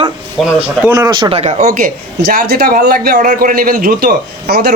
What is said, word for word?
পনেরোশো টাকা। ওকে, যার যেটা ভালো লাগবে অর্ডার করে নেবেন দ্রুত। আমাদের